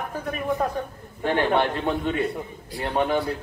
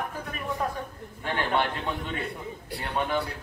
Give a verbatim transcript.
तरी होत असेल नाही, माझी मंजुरी आहे नियमानं मी